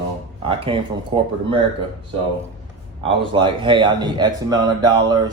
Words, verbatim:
I came from corporate America, so I was like, hey, I need X amount of dollars.